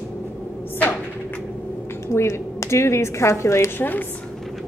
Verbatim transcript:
So we do these calculations.